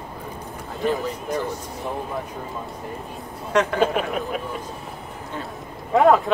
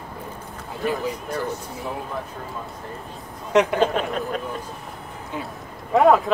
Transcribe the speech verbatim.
I can't wait. There was so much room on stage. Right on.